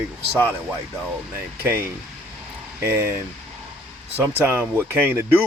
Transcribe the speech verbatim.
Silent white dog named Kane. And sometime what Kane to do